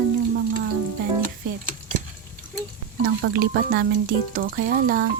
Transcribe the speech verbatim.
yung mga benefit ng paglipat namin dito. Kaya lang